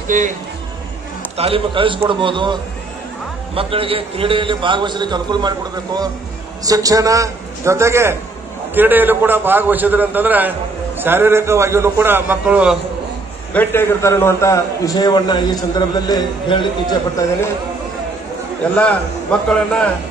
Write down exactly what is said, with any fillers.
ತಾಲೀಮು ಕಳಿಸಿಕೊಡಬಹುದು, ಮಕ್ಕಳಿಗೆ ಕ್ರೀಡೆಯಲ್ಲಿ ಭಾಗವಹಿಸಲಿಕ್ಕೆ ಅನುಕೂಲ ಮಾಡಿಕೊಡಬೇಕು. ಶಿಕ್ಷಣ ಜೊತೆಗೆ ಕ್ರೀಡೆಯಲ್ಲೂ ಕೂಡ ಭಾಗವಹಿಸಿದ್ರೆ ಅಂತಂದ್ರೆ ಶಾರೀರಿಕವಾಗಿಯೂ ಕೂಡ ಮಕ್ಕಳು ಗಟ್ಟಿಯಾಗಿರ್ತಾರೆ ಅನ್ನುವಂತ ವಿಷಯವನ್ನ ಈ ಸಂದರ್ಭದಲ್ಲಿ ಹೇಳಲಿಕ್ಕೆ ಇಚ್ಛೆ ಪಡ್ತಾ ಇದ್ದೇನೆ. ಎಲ್ಲ ಮಕ್ಕಳನ್ನ